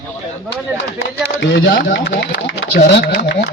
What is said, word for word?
Teja Charan